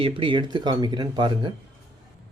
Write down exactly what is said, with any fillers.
எப்படி எடுத்து காமிக்கிறேன்னு பாருங்கள்.